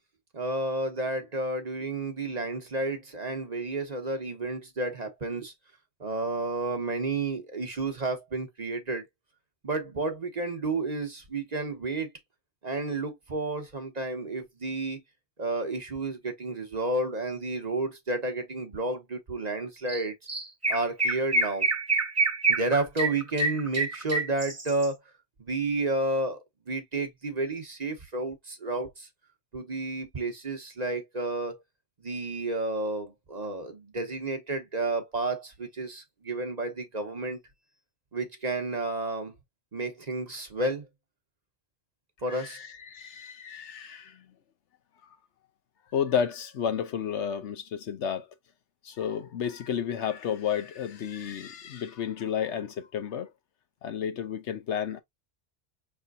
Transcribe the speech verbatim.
uh, that uh, during the landslides and various other events that happens, uh, many issues have been created. But what we can do is we can wait and look for some time if the uh, issue is getting resolved and the roads that are getting blocked due to landslides are cleared now. Thereafter we can make sure that uh, we uh, we take the very safe routes routes to the places like uh, the uh, uh, designated uh, paths which is given by the government, which can um make things well for us. Oh, that's wonderful, uh, mister Siddharth. So basically, we have to avoid uh, the between July and September, and later we can plan